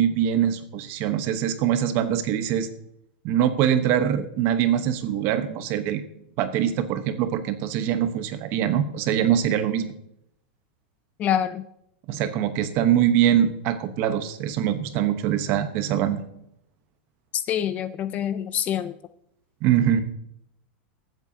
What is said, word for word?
bien en su posición. O sea, es, es como esas bandas que dices, no puede entrar nadie más en su lugar, no sé, del baterista, por ejemplo, porque entonces ya no funcionaría, ¿no? O sea, ya no sería lo mismo. Claro. O sea, como que están muy bien acoplados. Eso me gusta mucho de esa, de esa banda. Sí, yo creo que lo siento. Ujú.